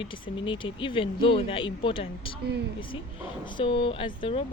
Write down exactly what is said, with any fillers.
disseminated, even though mm. they're important. Mm. You see, so as the robot